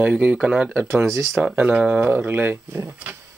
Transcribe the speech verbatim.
you, you can add a transistor and a relay there.